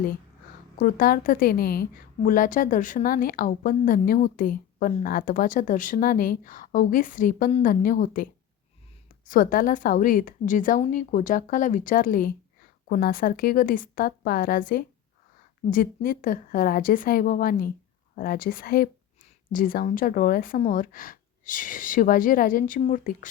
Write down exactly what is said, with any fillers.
कृतार्थतेने मुलाच्या दर्शनाने औपण धन्य होते, पण नातवाच्या दर्शनाने अवघे स्त्रीपण धन्य होते. स्वतःला सावरीत जिजाऊंनी गोजाक्काला विचारले, कुणासारखे ग दिसतात बाळराजे? जितनीत राजेसाहेबांनी. राजेसाहेब? जिजाऊंच्या डोळ्यासमोर शिवाजीराजांची मूर्ती